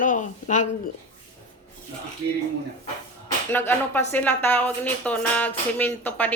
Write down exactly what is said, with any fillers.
No, nag nag ano pa sila tawag nito, nagsemento pa